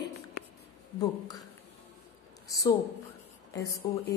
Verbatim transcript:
book. Soap, S O A